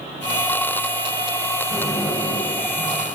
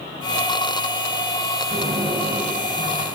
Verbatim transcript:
(no speech)